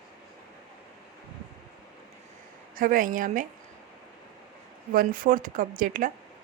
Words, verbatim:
હવે અહીંયા મેં વન ફોર્થ કપ જેટલા